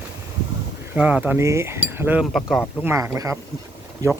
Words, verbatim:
ก็ตอนนี้เริ่มประกอบลูกหมากนะครับยก